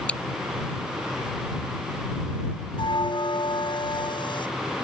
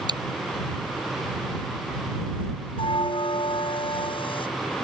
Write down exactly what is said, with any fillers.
(no speech)